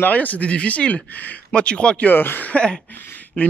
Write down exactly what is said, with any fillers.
En arrière, c'était difficile. Moi, tu crois que les